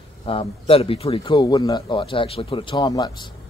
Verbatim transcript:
Um, that'd be pretty cool, wouldn't it? Like to actually put a time lapse